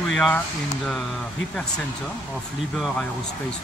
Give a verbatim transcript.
We are in the repair center of Liebherr Aerospace